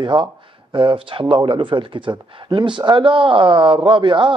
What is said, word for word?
فيها فتح الله لعله في هذا الكتاب. المسألة الرابعة